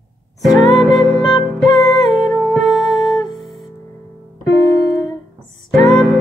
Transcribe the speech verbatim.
Strumming my pain with, yeah, strumming.